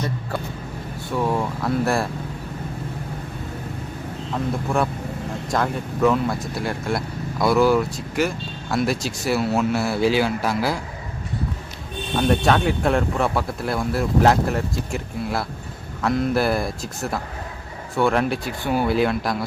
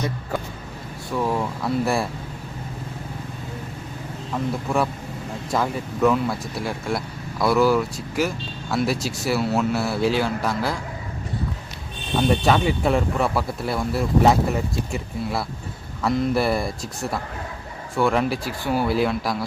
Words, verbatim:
So அந்த அந்த புறா சாக்லேட் ப்ரௌன் மச்சத்தில் இருக்குல்ல, அவர் ஒரு சிக்கு, அந்த சிக்ஸு ஒன்று வெளியே வந்துட்டாங்க. அந்த சாக்லேட் கலர் புறா பக்கத்தில் வந்து பிளாக் கலர் சிக் இருக்குங்களா, அந்த சிக்ஸு தான். ஸோ ரெண்டு சிக்ஸும் வெளியே வந்துட்டாங்க.